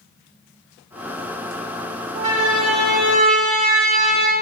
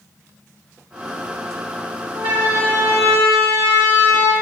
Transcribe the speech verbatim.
(no speech)